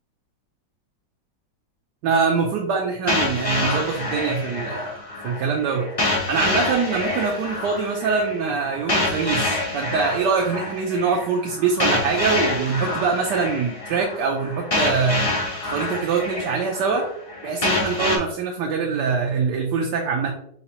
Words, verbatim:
احنا المفروض بقى ان احنا يعني نظبط الدنيا في ال- في الكلام دوت. انا عامه ممكن اكون فاضي مثلا آه، يوم الخميس، فانت ايه رايك ان احنا ننزل نقعد في ورك سبيس ولا حاجه، ونحط بقى مثلا تراك او نحط آه، خريطه كده نمشي عليها سوا، بحيث ان احنا نطور نفسنا في مجال ال- ال- الفول ستاك عامه.